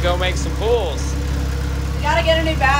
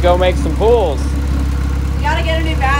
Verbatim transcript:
Go make some pools. We gotta get a new battery.